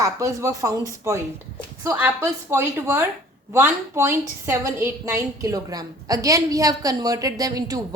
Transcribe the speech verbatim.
apples were found spoiled. So apples spoiled were one point seven eight nine kilogram. Again we have converted them into